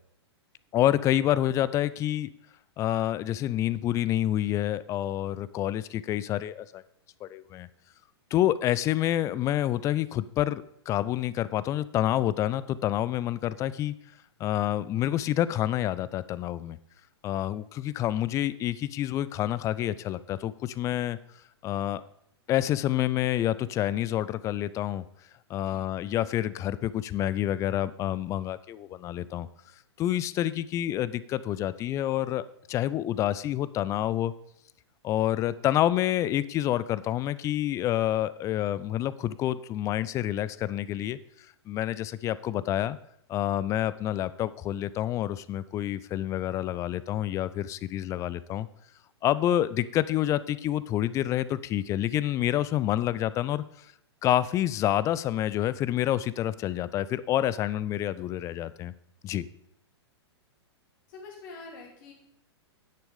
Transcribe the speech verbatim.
और कई बार हो जाता है कि अ, जैसे नींद पूरी नहीं हुई है और कॉलेज के कई सारे असाइनमेंट्स पड़े हुए हैं। तो ऐसे में मैं होता है कि खुद पर काबू नहीं कर पाता हूँ, जो तनाव होता है ना, तो तनाव में मन करता है कि अ, मेरे को सीधा खाना याद आता है तनाव में। अ, क्योंकि खा मुझे एक ही चीज़ वो खाना खा के ही अच्छा लगता है, तो कुछ मैं अ, ऐसे समय में या तो चाइनीज़ ऑर्डर कर लेता हूँ अ, या फिर घर पे कुछ मैगी वगैरह अ, मँगा के वो बना लेता हूँ। तो इस तरीके की अ, दिक्कत हो जाती है और चाहे वो उदासी हो, तनाव हो और तनाव में एक चीज़ और करता हूँ मैं कि अ अ, मतलब खुद को माइंड से रिलैक्स करने के लिए मैंने जैसा कि आपको बताया अ, मैं अपना लैपटॉप खोल लेता हूँ और उसमें कोई फ़िल्म वगैरह लगा लेता हूँ या फिर सीरीज़ लगा लेता हूँ। अब दिक्कत ये हो जाती है कि वो थोड़ी देर रहे तो ठीक है, लेकिन मेरा उसमें मन लग जाता है ना और काफ़ी ज़्यादा समय जो है फिर मेरा उसी तरफ चल जाता है, फिर और असाइनमेंट मेरे अधूरे रह जाते हैं। जी। समझ में आ रहा है कि